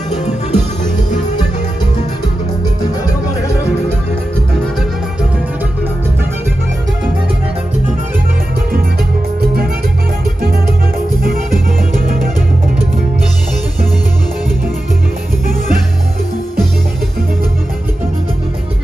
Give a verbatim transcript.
(no speech)